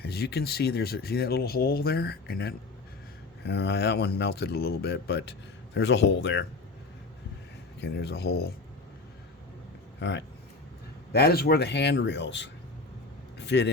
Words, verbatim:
As you can see, there's a, see that little hole there? And that, uh, that one melted a little bit, but there's a hole there. Okay, there's a hole. All right. That is where the handrails fit in.